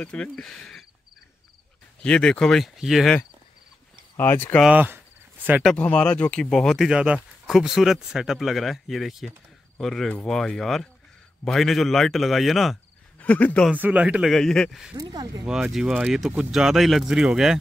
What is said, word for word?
ये देखो भाई, ये है आज का सेटअप हमारा, जो कि बहुत ही ज़्यादा खूबसूरत सेटअप लग रहा है। ये देखिए, और वाह यार, भाई ने जो लाइट लगाई है ना दांसू लाइट लगाई है, वाह जी वाह, ये तो कुछ ज़्यादा ही लग्जरी हो गया है।